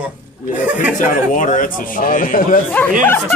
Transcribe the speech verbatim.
Yeah, it's out of water. That's a shame.